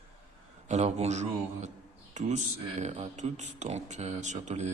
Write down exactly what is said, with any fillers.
Alors bonjour à tous et à toutes, donc euh, surtout les